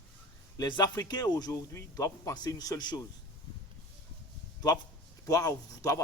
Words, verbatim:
Les Africains aujourd'hui doivent penser une seule chose. Doivent, doivent, doivent